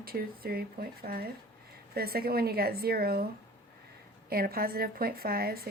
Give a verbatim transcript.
two, three point five. For the second one you got zero and a positive zero point five, so